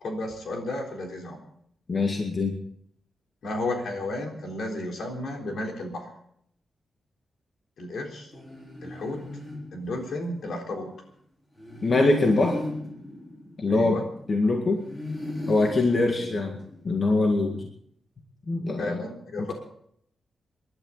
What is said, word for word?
خد بس السؤال ده في اللذيذ اهو. ماشي اديني. ما هو الحيوان الذي يسمى بملك البحر؟ القرش، الحوت، الدولفين، الاخطبوط. ملك البحر اللي هو ايوه بيملكه هو اكيد القرش، يعني ان هو ال... فعلا اجابه